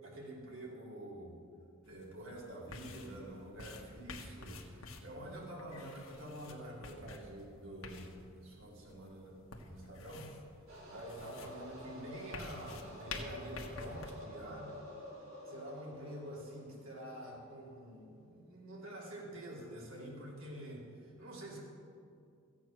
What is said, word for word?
aquele emprego é, pro resto da vida, num lugar fixo. Então, onde eu estava lá, eu estava lá por trás do, do final de semana no Estadão, aí eu estava falando que nem a engenharia para compartilhar será um emprego assim que terá, um, não terá certeza disso aí, porque não sei se